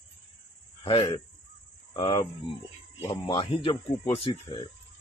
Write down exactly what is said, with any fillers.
है, वह माही जब कुपोषित है